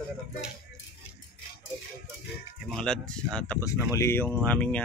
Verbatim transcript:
Okay, mga lads, uh, tapos na muli yung aming uh,